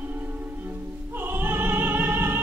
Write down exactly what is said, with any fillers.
(no speech)